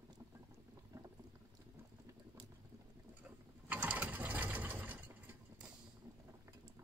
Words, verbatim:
(no speech)